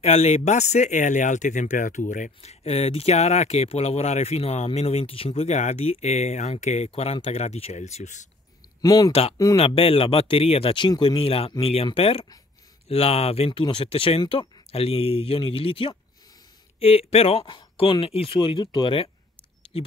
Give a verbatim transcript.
alle basse e alle alte temperature. Eh, dichiara che può lavorare fino a meno venticinque gradi e anche quaranta gradi Celsius. Monta una bella batteria da cinquemila milliampere, la ventuno settecento agli ioni di litio, e però con il suo riduttore